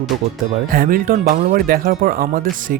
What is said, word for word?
দুটো করতে পারে। হ্যামিল্টন বাংলো বাড়ি দেখার পর আমাদের